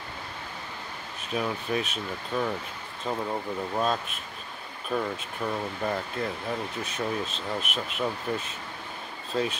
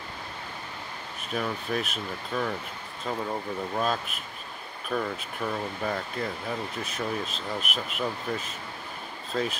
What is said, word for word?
It's down facing the current, coming over the rocks, currents curling back in. That'll just show you how some fish face